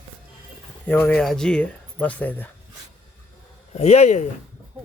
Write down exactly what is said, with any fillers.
हे बघा आजी आहे, मस्त आहे त्या. या या या